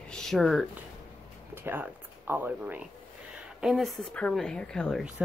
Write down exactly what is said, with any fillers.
shirt. Yeah, it's all over me. And this is permanent hair color, so